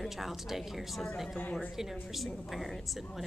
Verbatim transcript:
their child to daycare so that they can work, you know, for single parents and whatever.